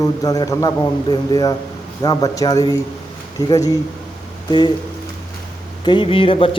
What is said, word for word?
ਉੱਦਾਂ ਦੀਆਂ ਠੱਲਾਂ ਪਾਉਂਦੇ ਹੁੰਦੇ ਆ ਜਾਂ ਬੱਚਿਆਂ ਦੇ ਵੀ, ਠੀਕ ਹੈ ਜੀ। ਅਤੇ ਕਈ ਵੀਰ ਬੱਚੇ